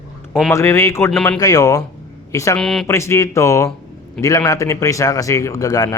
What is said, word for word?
Kung magre-record naman kayo, isang press dito, hindi lang natin i-press ha kasi gagana.